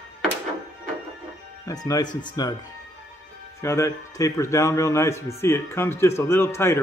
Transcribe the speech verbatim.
That's nice and snug. See how that tapers down real nice? You can see it comes just a little tighter